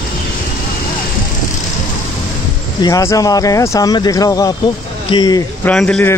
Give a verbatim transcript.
यहाँ से हम आ गए हैं, सामने दिख रहा होगा आपको कि पुरानी दिल्ली